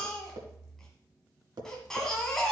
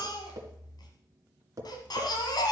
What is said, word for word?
(no speech)